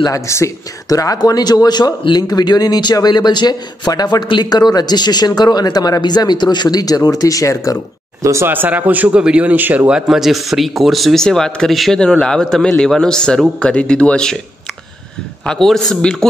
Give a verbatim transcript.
લાગશે। તો રાહ કોની જોવો છો? લિંક વિડીયોની નીચે અવેલેબલ છે, ફટાફટ ક્લિક કરો, રજીસ્ટ્રેશન કરો અને તમારા બીજા મિત્રો સુધી જરૂરથી શેર કરો। દોસ્તો આશા રાખું છું કે વિડીયોની શરૂઆતમાં જે ફ્રી કોર્સ વિશે વાત કરી છે તેનો લાભ તમે લેવાનું શરૂ કરી દીધું હશે। આ કોર્સ બિલકુલ